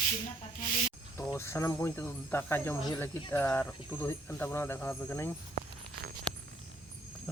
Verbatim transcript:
तो सामान को दाका जम हुई लगी और उतु दो हित कन ताबना देखा पे कनाई